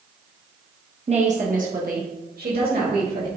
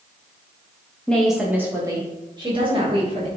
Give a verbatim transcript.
"Nay," said Miss Woodley, "she does not weep for the